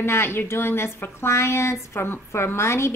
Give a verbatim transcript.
not you're doing this for clients, for, for money,